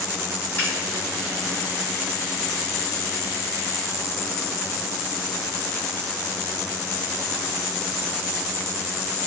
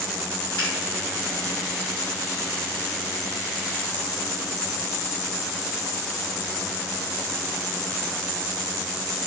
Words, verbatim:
(no speech)